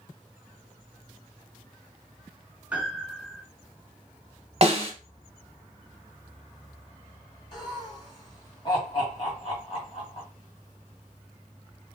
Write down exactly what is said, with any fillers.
(no speech)